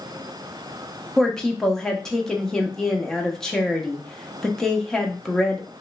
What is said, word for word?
Poor people had taken him in out of charity, but they had bread